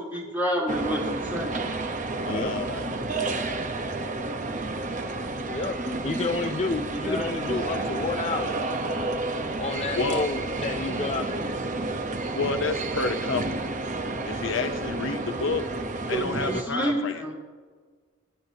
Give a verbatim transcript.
Be driving is what you're saying. Yeah. Yeah. You can only do you can only do up to one hour on that road that you drive. Well, that's per the company. If you actually read the book, they don't have a time frame.